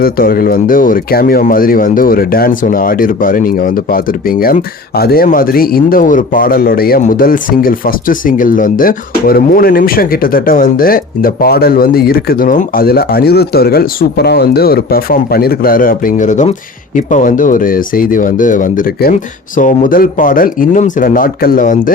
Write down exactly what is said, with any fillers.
அவர்கள் வந்து ஒரு கேமியோ மாதிரி வந்து ஒரு டான்ஸ் ஒன்று ஆடிருப்பாரு, நீங்கள் வந்து பார்த்துருப்பீங்க. அதே மாதிரி இந்த ஒரு பாடலுடைய முதல் சிங்கிள் ஃபஸ்ட்டு சிங்கிள் வந்து ஒரு மூணு நிமிஷம் கிட்டத்தட்ட வந்து இந்த பாடல் வந்து இருக்குதுனும் அதில் அனிருத் அவர்கள் சூப்பராக வந்து ஒரு பெர்ஃபார்ம் பண்ணியிருக்கிறாரு அப்படிங்கிறதும் இப்போ வந்து ஒரு செய்தி வந்து வந்திருக்கு. ஸோ முதல் பாடல் இன்னும் சில நாட்களில் வந்து